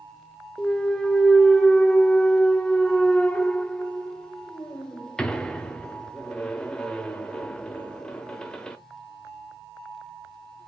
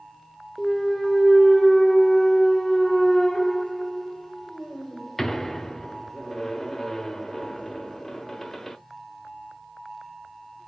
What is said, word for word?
(no speech)